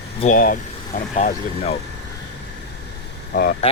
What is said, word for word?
vlog on a positive note. Uh,